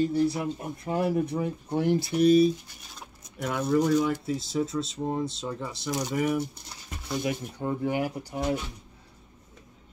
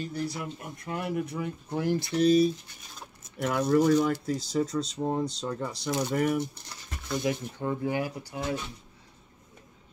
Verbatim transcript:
These I'm, I'm trying to drink green tea, and I really like these citrus ones, so I got some of them so they can curb your appetite.